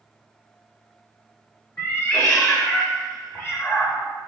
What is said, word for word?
(no speech)